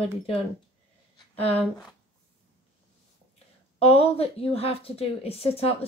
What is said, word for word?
done. Um, all that you have to do is sit out the